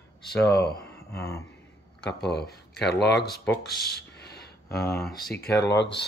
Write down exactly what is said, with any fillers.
So, a um, couple of catalogs, books, uh, seat catalogs.